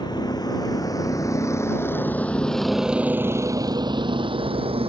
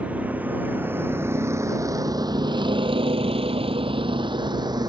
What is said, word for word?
(no speech)